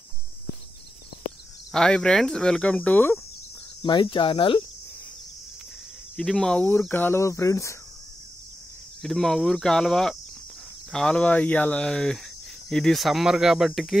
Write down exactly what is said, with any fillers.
Hi friends, welcome to my channel. ఇది మా ఊరు కాలువ ఫ్రెండ్స్. ఇది మా ఊరు కాలువ కాలువ ఇవాళ ఇది సమ్మర్ కాబట్టికి